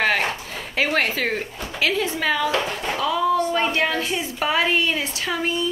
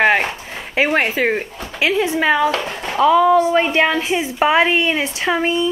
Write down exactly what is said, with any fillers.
It went through in his mouth, all the way down his body and his tummy.